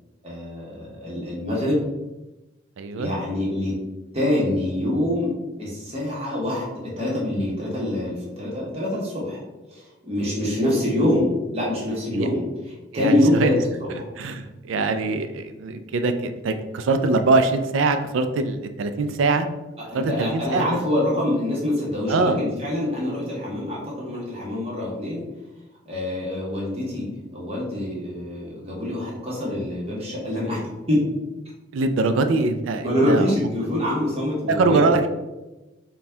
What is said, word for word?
آآ ال المغرب أيوه. يعني لتاني يوم الساعة واحد تلاتة بالليل تلاتة ال الف تلاتة تلاتة الصبح مش مش في نفس اليوم، لأ مش في نفس ي اليوم، تاني يعني يوم ثواني تلاتة الصبح. يعني ن كده ك أنت كسرت الأربعة وعشرين ساعة، كسرت ال التلاتين ساعة، أ كسرت أنت أ التلاتين أنا ساعة. عارف هو الرقم الناس ما تصدقهوش، آه. ولكن فعلًا أنا رُحت الحمام أعتقد إن أنا رُحت الحمام مرة أو اتنين آآ والدتي أو والدي آآ جابوا لي واحد كسر ال باب الشقة اللي أنا قاعد فيها. للدرجة دي! أنت ما أنا أنت ما فيش هم التليفون عامله صامت افتكروا جرى قدّامي. لك